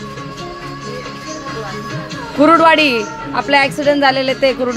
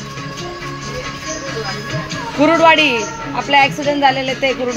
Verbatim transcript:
कुरुडवाडी आपला ऍक्सिडेंट झालेले ते कुरुड